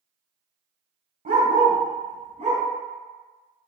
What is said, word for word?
(no speech)